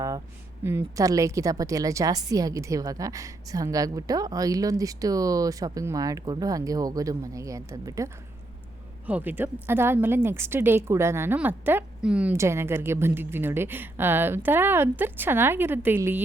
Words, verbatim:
ತರಲೆ ಕಿತಾಪತಿ ಎಲ್ಲ ಜಾಸ್ತಿ ಆಗಿದೆ ಇವಾಗ. ಸೊ ಹಾಗಾಗ್ಬಿಟ್ಟು ಇಲ್ಲೊಂದಿಷ್ಟು ಶಾಪಿಂಗ್ ಮಾಡಿಕೊಂಡು ಹಾಗೆ ಹೋಗೋದು ಮನೆಗೆ ಅಂತಂದ್ಬಿಟ್ಟು ಹೋಗಿದ್ದು. ಅದಾದಮೇಲೆ ನೆಕ್ಸ್ಟ್ ಡೇ ಕೂಡ ನಾನು ಮತ್ತೆ ಜಯನಗರ್ಗೆ ಬಂದಿದ್ವಿ ನೋಡಿ. ಒಂಥರ ಒಂಥರ ಚೆನ್ನಾಗಿರುತ್ತೆ ಇಲ್ಲಿ.